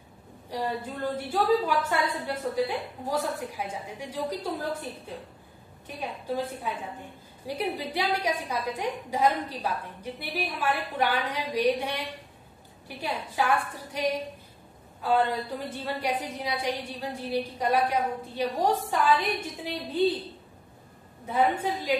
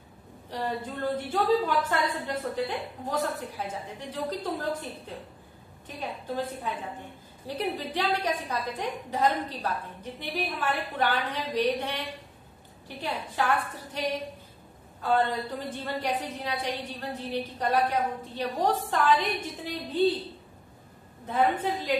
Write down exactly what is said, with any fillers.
Zoology, जो भी बहुत सारे सब्जेक्ट्स होते थे वो सब सिखाए जाते थे, जो कि तुम लोग सीखते हो, ठीक है, तुम्हें सिखाए जाते हैं। लेकिन विद्या में क्या सिखाते थे? धर्म की बातें, जितने भी हमारे पुराण हैं, वेद हैं, ठीक है, शास्त्र थे, और तुम्हें जीवन कैसे जीना चाहिए, जीवन जीने की कला क्या होती है, वो सारे जितने भी धर्म से रिलेटेड